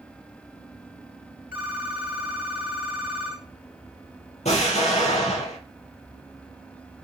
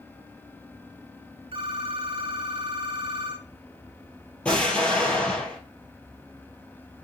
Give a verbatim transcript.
(no speech)